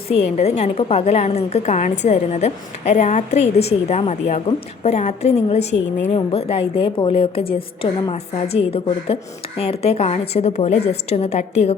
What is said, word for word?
ചെയ്യേണ്ടത്. ഞാനിപ്പോൾ പകലാണ് നിങ്ങൾക്ക് കാണിച്ചു തരുന്നത്. രാത്രി ഇത് ചെയ്താൽ മതിയാകും. അപ്പോൾ രാത്രി നിങ്ങൾ ചെയ്യുന്നതിന് മുമ്പ് ഇതാ ഇതേപോലെയൊക്കെ ജസ്റ്റ് ഒന്ന് മസാജ് ചെയ്ത് കൊടുത്ത് നേരത്തെ കാണിച്ചതുപോലെ ജസ്റ്റ് ഒന്ന് തട്ടിയൊക്കെ